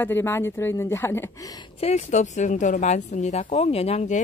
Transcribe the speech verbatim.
들이 많이 들어있는지 안에 셀 수도 없을 정도로 많습니다. 꼭 영양제